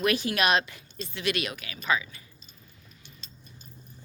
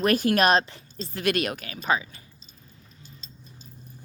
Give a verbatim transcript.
Waking up is the video game part.